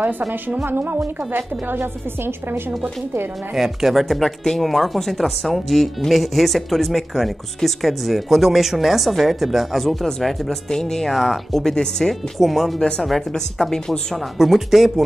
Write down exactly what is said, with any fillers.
Ela só mexe numa, numa única vértebra, ela já é suficiente para mexer no corpo inteiro, né? É, porque é a vértebra que tem uma maior concentração de me receptores mecânicos. O que isso quer dizer? Quando eu mexo nessa vértebra, as outras vértebras tendem a obedecer o comando dessa vértebra se está bem posicionado. Por muito tempo,